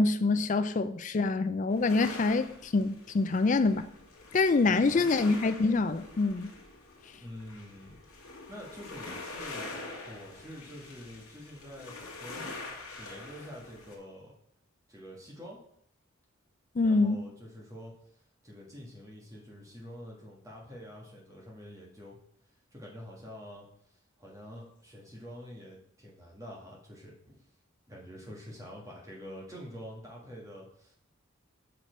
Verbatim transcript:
什么小首饰啊什么的，我感觉还挺挺常见的吧。但是男生感觉还挺少的，嗯。嗯，那就是我是我是就是最近在想说去研究一下这个这个西装，然嗯后就是说这个进行了一些就是西装的这种搭配啊选择上面的研究，就感觉好像好像选西装也挺难的哈，就是感觉说是想要把这个正装搭配的